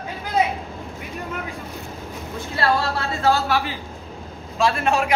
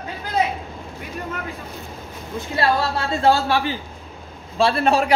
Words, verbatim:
मुश्किल है हुआ बातें जवाब माफी बातें नौर